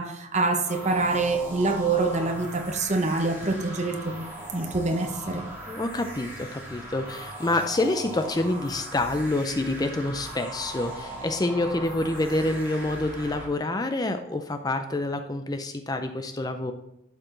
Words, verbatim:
a separare il lavoro dalla vita personale, a proteggere il tuo, il tuo benessere. Ho capito, ho capito. Ma se le situazioni di stallo si ripetono spesso, è segno che devo rivedere il mio modo di lavorare o fa parte della complessità di questo lavoro?